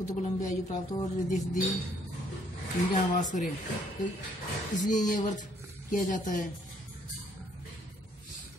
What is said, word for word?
तो को लंबी आयु प्राप्त हो और रिद्धि सिद्धि इनके यहाँ वास करें, तो इसलिए ये व्रत किया जाता है।